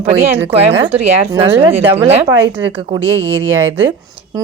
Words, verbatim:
போயிட்டு இருக்குங்க. நல்ல டெவலப் ஆயிட்டு இருக்கக்கூடிய ஏரியா இது.